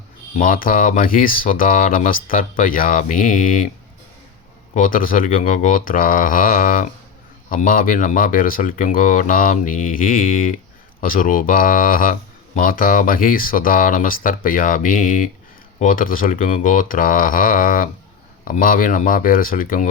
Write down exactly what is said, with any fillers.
மாதாமகி ஸ்வதா நமஸ்தர்ப்பயாமி. கோத்திர சொல்லிக்கோங்க. கோத்ராக. அம்மாவின் அம்மா பேரை சொல்லிக்கோங்க. நாம் நீஹி. அசுரூபாக. மாதாமகி ஸ்வதா நமஸ்தர்ப்பயாமி. கோத்திரத்தை சொல்லிக்கோங்க. கோத்ராக. அம்மாவின் அம்மா பேரை சொல்லிக்கோங்க.